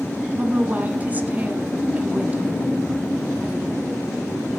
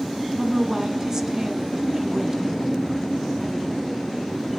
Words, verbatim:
Mummer wagged his tail and went home.